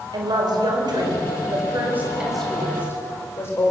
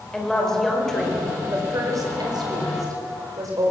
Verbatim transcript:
and love's young dream, the first and sweetest, was